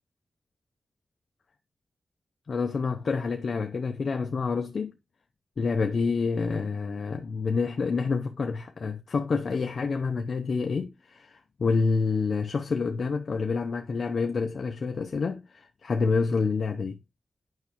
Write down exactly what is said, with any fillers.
خلاص أنا هقترح عليك لعبة كده، في لعبة اسمها عروستي. اللعبة دي آه، بإن إحنا إن إحنا نفكر بح... آه، تفكر في أي حاجة مهما كانت هي إيه، والشخص اللي قدامك أو اللي بيلعب معاك اللعبة يفضل يسألك شوية أسئلة لحد ما يوصل للعبة دي.